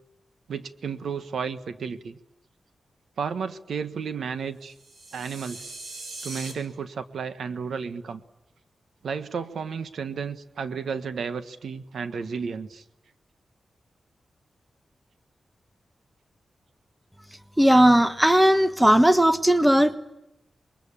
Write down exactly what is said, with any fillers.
which improves soil fertility. Farmers carefully manage animals to maintain food supply and rural income. Livestock farming strengthens agriculture diversity and resilience. Yeah, and farmers often work